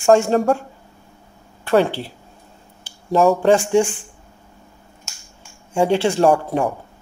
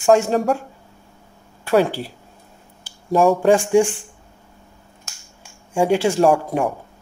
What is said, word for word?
size number twenty. Now press this and it is locked now.